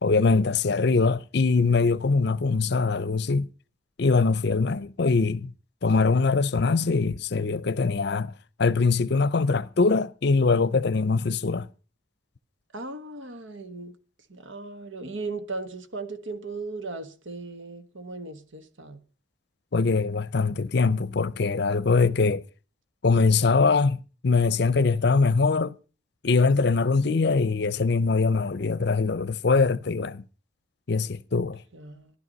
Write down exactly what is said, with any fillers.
obviamente hacia arriba, y me dio como una punzada, algo así. Y bueno, fui al médico y tomaron una resonancia y se vio que tenía al principio una contractura y luego que tenía una fisura. Ay, claro. ¿Y entonces cuánto tiempo duraste como en este estado? Oye, bastante tiempo, porque era algo de que comenzaba, me decían que ya estaba mejor, iba a entrenar un día y ese mismo día me volvía atrás el dolor fuerte y bueno, y así estuve. Claro.